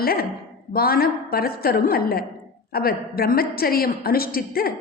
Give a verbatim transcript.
அல்ல வான பரஸ்தரும் அல்ல. அவர் பிரம்மச்சரியம் அனுஷ்டித்து